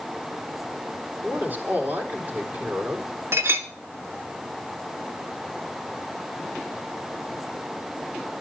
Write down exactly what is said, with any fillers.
What is all I can take care of?